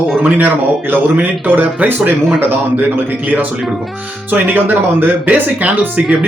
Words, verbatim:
ஒரு மணி நேரமோ இல்ல ஒரு மினிட்டோட பிரைஸோட மூவ்மெண்ட்டை தான் வந்து நமக்கு கிளியரா சொல்லி கொடுக்கும். ஸோ இன்னைக்கு வந்து நம்ம வந்து பேசிக் கேண்டில் ஸ்டிக் எப்படி